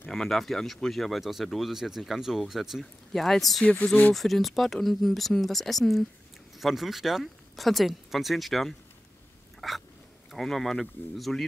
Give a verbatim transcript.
Ja, man darf die Ansprüche, weil es aus der Dose ist, jetzt nicht ganz so hoch setzen. Ja, jetzt hier für so für den Spot und ein bisschen was essen. Von fünf Sternen? Von zehn. Von zehn Sternen. Ach, hauen wir mal eine solide